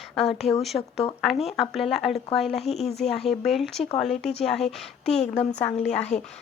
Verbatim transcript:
ठेवू शकतो आणि आपल्याला अडकवायलाही इझी आहे. बेल्टची क्वालिटी जी आहे ती एकदम चांगली आहे.